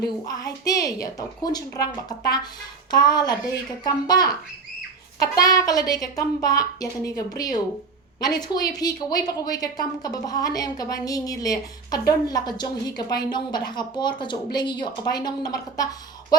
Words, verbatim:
liu ai te ya tau kun chen rang ba kata kala dei ka kamba kata kala dei ka kamba ya kani ka brio ngani thui phi ka wei pa ka wei ka kam ka babahan em ka ba ngi ngi le ka don la ka jong hi ka bai nong ba ha ka por ka jo bleng yo ka bai nong namar kata